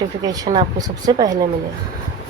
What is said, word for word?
Notification आपको सबसे पहले मिले।